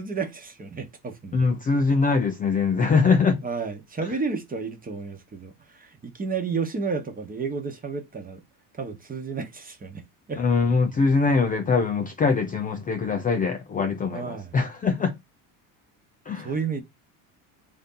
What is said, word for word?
じないですよね、多分、ね。うん、通じないですね、全然。はい。喋れる人はいると思いますけど、いきなり吉野家とかで英語で喋ったら多分通じないですよね。うん、もう通じないので、多分もう機械で注文してくださいで終わりと思います。はい、そういう意味